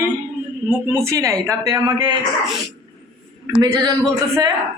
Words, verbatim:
মুখ মুছি নাই, তাতে আমাকে মেজোজন বলতেছে